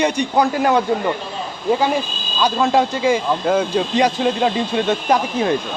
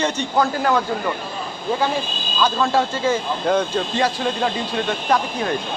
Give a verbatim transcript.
Content নেওয়ার জন্য, এখানে আধ ঘন্টা হচ্ছে গিয়ে পেঁয়াজ ছুলে দিলাম, ডিম ছুলে দিলাম, তাতে কি হয়েছে?